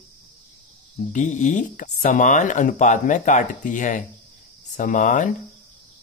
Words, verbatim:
D E समान अनुपात में काटती है, समान